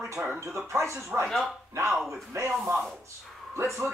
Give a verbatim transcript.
Return to The Price is Right. Nope. Now with male models. Let's look